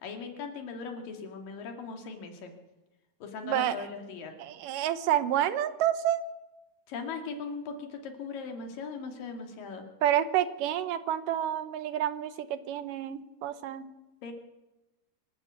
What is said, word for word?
Ahí me encanta y me dura muchísimo, me dura como seis meses usándolo Pues, todos los días. esa es buena entonces, Chama, es que con un poquito te cubre demasiado, demasiado, demasiado. pero es pequeña. ¿Cuántos miligramos dice que tiene? Cosa. Pe-